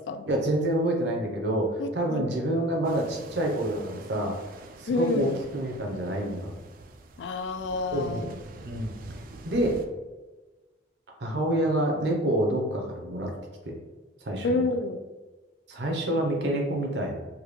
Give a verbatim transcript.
か？いや全然覚えてないんだけど、多分自分がまだちっちゃい頃だからさ、すごく大きく見えたんじゃないのかな。ああ、うん、で母親が猫をどっかからもらってきて、最初に、うん、最初は三毛猫みたいな